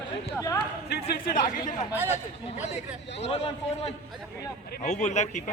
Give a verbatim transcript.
seat seat seat आगे से four one four one आओ बोल रहा कीपर